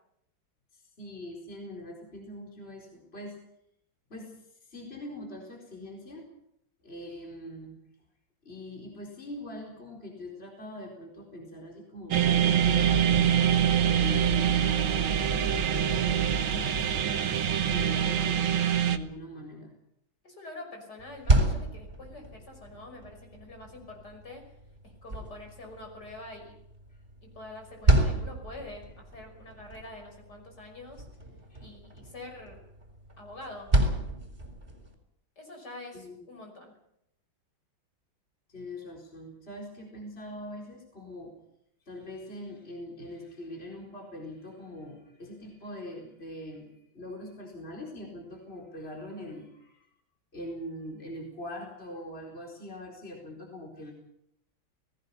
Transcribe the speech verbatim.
Sí, sí, en general se piensa mucho eso. Pues, pues sí tiene como tal su exigencia. em, y, y pues sí, igual como que yo he tratado de pronto pensar así como todo de alguna manera. Es un logro personal, más allá de que después lo ejerzas o no, me parece que no es lo más importante, es como ponerse uno a prueba y, y poder darse cuenta de que uno puede hacer una carrera de no sé cuántos años y, y ser abogado. Eso ya es Sí, un montón. tienes razón. ¿Sabes qué he pensado a veces? Como tal vez en, en, en escribir en un papelito como ese tipo de, de logros personales y de pronto como pegarlo en el, en, en el cuarto o algo así, a ver si de pronto como que